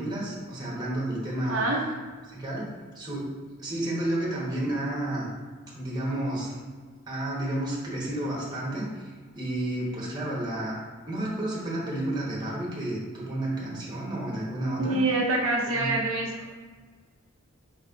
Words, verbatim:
O sea, hablando del tema Ajá. musical, su sí, siento yo que también ha, digamos ha, digamos, crecido bastante. Y, pues, claro, la no recuerdo si fue en la película de Barbie que tuvo una canción o en alguna otra. Sí, esta canción es